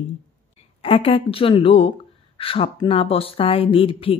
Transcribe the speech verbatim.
এক একজন লোক স্বপ্নাবস্থায় নির্ভীক